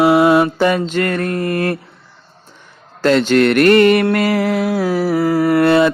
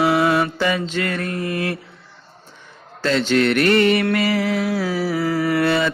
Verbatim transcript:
تجري تجري من